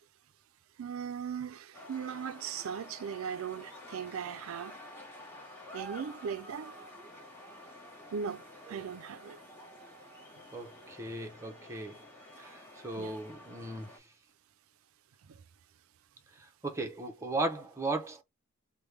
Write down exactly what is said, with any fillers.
Hmm, not such. Like, I don't think I have any like that. No, I don't have it. Okay, okay. Yeah. So, mm, okay, wh- what what's